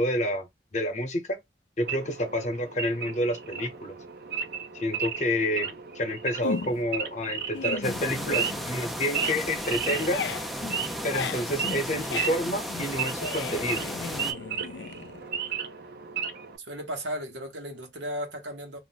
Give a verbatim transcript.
de la, de la música, yo creo que está pasando acá en el mundo de las películas. Siento que, que han empezado como a intentar hacer películas más bien que entretengan, pero entonces es en su forma y no en su contenido. Suele pasar y creo que la industria está cambiando